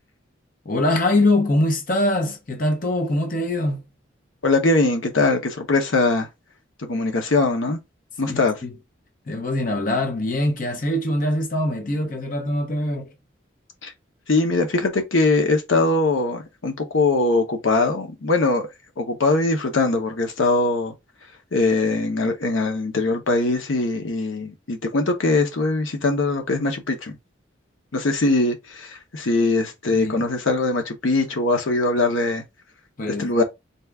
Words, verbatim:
Hola Jairo, ¿cómo estás? ¿Qué tal todo? ¿Cómo te ha ido? Hola Kevin, ¿qué tal? Qué sorpresa tu comunicación, ¿no? ¿Cómo Sí, estás? sí. Tiempo sin hablar. Bien, ¿qué has hecho? ¿Dónde has estado metido? Que hace rato no te veo. Sí, mira, fíjate que he estado un poco ocupado, bueno, ocupado y disfrutando porque he estado eh, en, el, en el interior del país y, y- y te cuento que estuve visitando lo que es Machu Picchu. No sé si, si este, Sí, conoces algo de Machu Picchu o has oído hablar de, de este pues lugar.